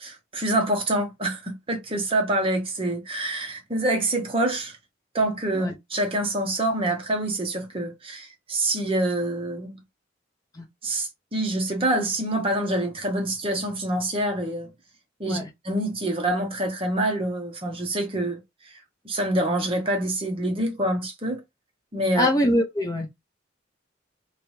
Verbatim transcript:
plus important que ça, parler avec ses avec ses proches, tant que Ouais. chacun s'en sort. Mais après, oui, c'est sûr que si, heu, si je sais pas, si moi, par exemple, j'avais une très bonne situation financière et heu et j'ai Ouais. une amie qui est vraiment très, très mal, heu, enfin, je sais que ça me dérangerait pas d'essayer de l'aider, quoi, un petit peu. Mais heu Ah oui, oui, oui, ouais.